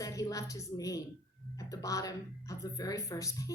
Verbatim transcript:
that he left his name at the bottom of the very first page.